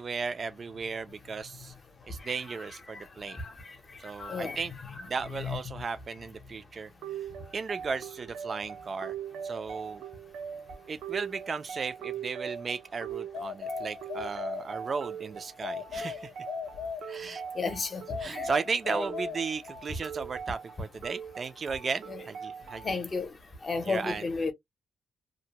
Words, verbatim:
wear everywhere because it's dangerous for the plane. So I Yeah. think that will also happen in the future in regards to the flying car. So it will become safe if they will make a route on it, like uh, a road in the sky. Yeah, sure. So I think that will be the conclusions of our topic for today. Thank you again, Yeah. Haji, Haji Thank you. I hope Jira, you and can do it.